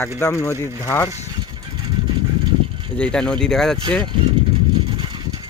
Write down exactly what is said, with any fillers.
একদম নদীর ধার, এই যে এটা নদী দেখা যাচ্ছে।